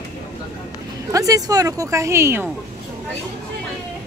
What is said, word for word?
Onde vocês foram com o carrinho?